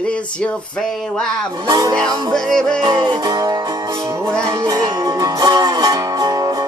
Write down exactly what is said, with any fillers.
It's your fate, I'm low down, baby. That's what I am.